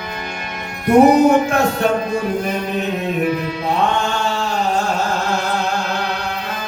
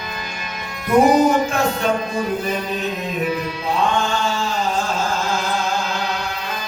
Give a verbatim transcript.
तू तसं